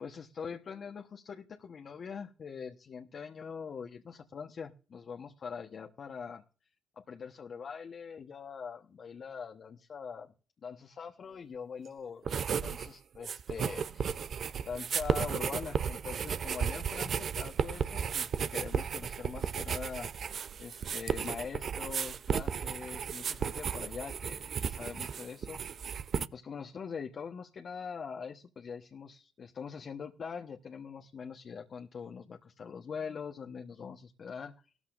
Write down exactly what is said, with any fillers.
Pues estoy planeando justo ahorita con mi novia eh, el siguiente año irnos a Francia. Nos vamos para allá para aprender sobre baile. Ella baila danza, danzas afro y yo bailo danzas, este, danza urbana. Entonces, como allá en Francia está todo eso, pues queremos conocer más que nada este, maestros, clases, mucha gente por allá que, que sabe mucho de eso. Pues como nosotros nos dedicamos más que nada a eso, pues ya hicimos, estamos haciendo el plan, ya tenemos más o menos idea cuánto nos va a costar los vuelos, dónde nos vamos a hospedar.